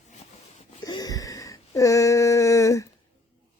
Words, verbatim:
Ee,